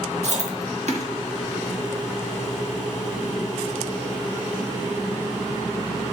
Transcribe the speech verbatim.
(no speech)